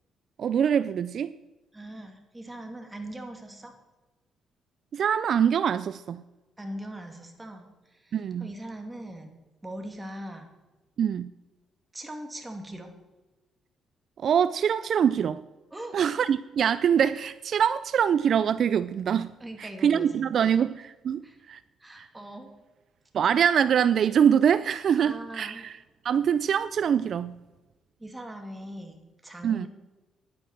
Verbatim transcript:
어, 노래를 부르지? 아, 이 사람은 안경을 썼어? 이 사람은 안경을 안 썼어. 안경을 안 썼어? 그럼 이 응, 사람은 머리가 응. 치렁치렁 길어? 어, 치렁치렁 길어. 야, 근데 치렁치렁 길어가 되게 웃긴다. 그러니까 이거 그냥 뭐지? 길어도 아니고 어, 뭐 아리아나 그란데 이 정도 돼? 아, 아무튼 치렁치렁 길어. 이 사람의 장은 응.